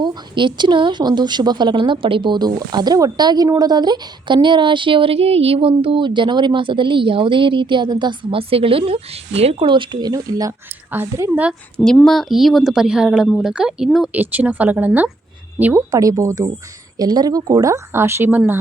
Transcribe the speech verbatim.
ಹೆಚ್ಚಿನ ಒಂದು ಶುಭ ಫಲಗಳನ್ನು ಪಡಿಬೋದು. ಆದರೆ ಒಟ್ಟಾಗಿ ನೋಡೋದಾದರೆ ಕನ್ಯಾ ರಾಶಿಯವರಿಗೆ ಈ ಒಂದು ಜನವರಿ ಮಾಸದಲ್ಲಿ ಯಾವುದೇ ರೀತಿಯಾದಂಥ ಸಮಸ್ಯೆಗಳನ್ನು ಹೇಳ್ಕೊಳ್ಳುವಷ್ಟು ಏನೂ ಇಲ್ಲ. ಆದ್ದರಿಂದ ನಿಮ್ಮ ಈ ಒಂದು ಪರಿಹಾರಗಳ ಮೂಲಕ ಇನ್ನೂ ಹೆಚ್ಚಿನ ಫಲಗಳನ್ನು ನೀವು ಪಡಿಬೋದು. ಎಲ್ಲರಿಗೂ ಕೂಡ ಆ ಶ್ರೀಮನ್ನ